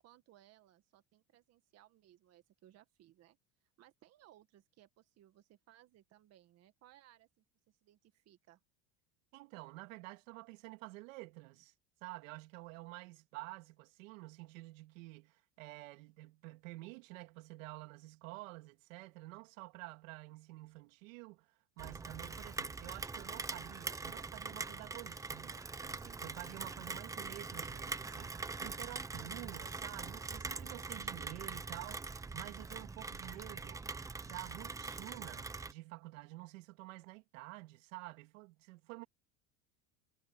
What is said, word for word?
quanto ela, só tem presencial mesmo, essa que eu já fiz, né? Mas tem outras que é possível você fazer também, né? Qual é a área assim, que você se identifica? Então, na verdade, eu estava pensando em fazer letras, sabe? Eu acho que é o, é o mais básico, assim, no sentido de que é, p- permite, né, que você dê aula nas escolas, etcétera. Não só para para ensino infantil, mas também, por exemplo, eu acho que eu não faria, eu não faria uma pedagogia. Eu faria uma coisa mais letras, literatura, sabe? Não precisa ser dinheiro e tal, mas eu tenho um pouco de medo da rotina de faculdade. Não sei se eu tô mais na idade, sabe? Foi, foi